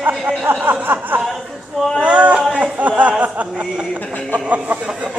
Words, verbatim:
As the twilight last gleaming